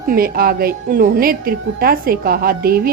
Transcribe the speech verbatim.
में आ गई। उन्होंने त्रिकुटा से कहा, देवी